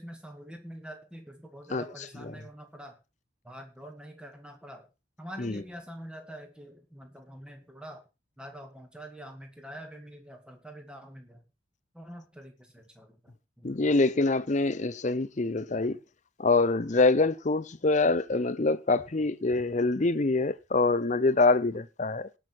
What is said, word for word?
में सहूलियत मिल जाती है कि उसको बहुत ज्यादा परेशान अच्छा नहीं होना पड़ा, भाग दौड़ नहीं करना पड़ा। हमारे लिए भी हम्म आसान हो जाता है कि मतलब हमने थोड़ा लागा और पहुंचा दिया, हमें किराया भी मिल गया, फल का भी दाम मिल गया, दोनों तरीके से अच्छा होता है। हम्म। ये लेकिन आपने सही चीज बताई। और ड्रैगन फ्रूट्स तो यार मतलब काफी हेल्दी भी है और मजेदार भी रहता है।